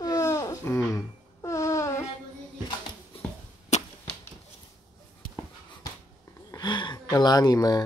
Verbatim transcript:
Hmm.要拉你吗？